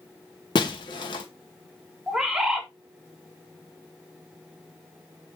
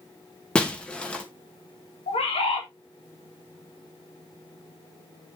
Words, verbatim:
(no speech)